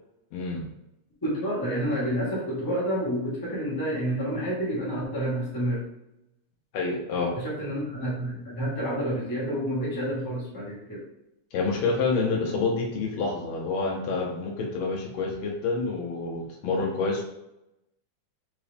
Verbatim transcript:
امم. كنت بقدر يعني، انا للاسف كنت بقدر، وكنت فاكر ان ده يعني طالما قادر يبقى انا اقدر استمر. حقيقي اه. اكتشفت ان انا انا اجهدت العضله بزياده، وما بقتش قادر خالص بعد كده. هي المشكلة فعلا ان الاصابات دي بتيجي في لحظة، اللي هو انت ممكن تبقى ماشي كويس جدا وتتمرن كويس